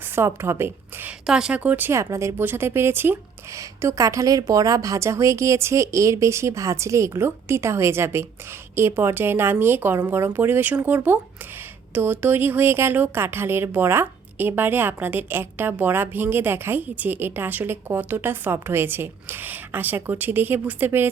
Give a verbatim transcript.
Soft হবে। তো আশা করছি আপনাদের বোঝাতে পেরেছি। তো কাঁঠালের বড়া ভাজা হয়ে গিয়েছে, এর বেশি ভাজলে এগুলো তিতা হয়ে যাবে। এ পর্যায়ে নামিয়ে গরম গরম পরিবেশন করব। তো তৈরি হয়ে গেল কাঁঠালের বড়া। এবারে আপনাদের একটা বড়া ভেঙে দেখাই যে এটা আসলে কতটা সফট হয়েছে। আশা করছি দেখে বুঝতে পেরেছি।